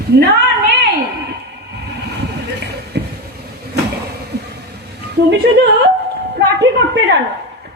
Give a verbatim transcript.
না নেই, তুমি শুধু কাঠি করতে জানো।